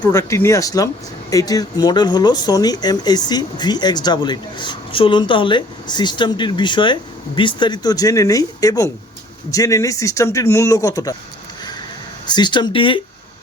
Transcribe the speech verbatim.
প্রোডাক্টটি নিয়ে আসলাম। এইটির মডেল হলো Sony M AC V x double eight. চলুন তাহলে সিস্টেমটির বিষয়ে বিস্তারিত জেনে নেই এবং জেনে নেই সিস্টেমটির মূল্য কতটা। সিস্টেমটি